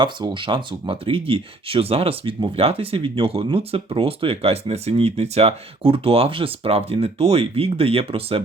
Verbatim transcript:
свого шансу в Мадриді, що зараз відмовлятися від нього, ну це просто якась несенітниця. Куртуа вже справді не той, вік дає про себе